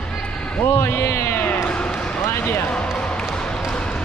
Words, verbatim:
О, е! Молодец!